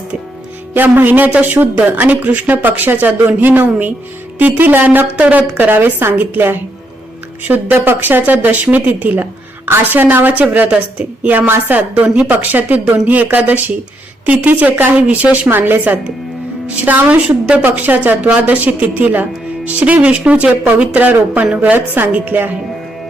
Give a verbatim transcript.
या महिन्याच्या शुद्ध आणि कृष्ण पक्षाच्या दोन्ही नवमी तिथीला नक्तव्रत करावे सांगितले आहे. शुद्ध पक्षाच्या दशमी तिथीला आशा नावाचे व्रत असते. या मासात दोन्ही पक्षातील दोन्ही एकादशी तिथीचे काही विशेष मानले जाते. श्रावण शुद्ध पक्षाच्या द्वादशी तिथीला श्री विष्णूचे पवित्रारोपण व्रत सांगितले आहे.